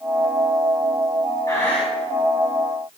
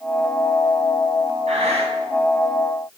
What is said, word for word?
(no speech)